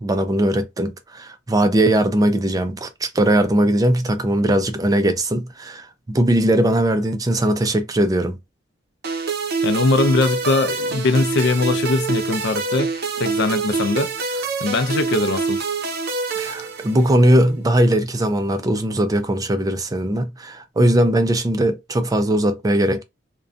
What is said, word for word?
Bana bunu öğrettin. Vadiye yardıma gideceğim. Kurtçuklara yardıma gideceğim ki takımım birazcık öne geçsin. Bu bilgileri bana verdiğin için sana teşekkür ediyorum. Yani umarım birazcık da benim seviyeme ulaşabilirsin yakın tarihte. Pek zannetmesem de. Yani ben teşekkür ederim asıl. Bu konuyu daha ileriki zamanlarda uzun uzadıya konuşabiliriz seninle. O yüzden bence şimdi çok fazla uzatmaya gerek